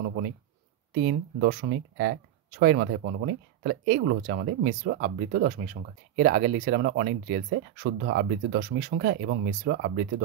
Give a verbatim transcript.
পৌনঃপুনিক, তিন দশমিক এক ছয়ের মাথায় পৌনঃপুনিক। তাহলে এইগুলো হচ্ছে আমাদের মিশ্র আবৃত দশমিক সংখ্যা। এর আগের লেকচারে আমরা অনেক ডিটেলসে শুদ্ধ আবৃত দশমিক সংখ্যা এবং মিশ্র আবৃত